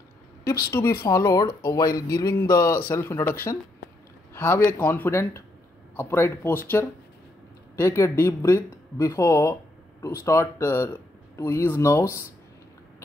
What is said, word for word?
Tips to be followed while giving the self-introduction. Have a confident, upright posture. Take a deep breath before to start uh, to ease nerves.